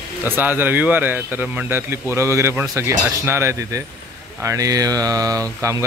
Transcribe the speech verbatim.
तसा आज रविवार आहे तर मंडळातली पोरं वगैरे पण सगळी असणार आहेत इथे आणि कामगार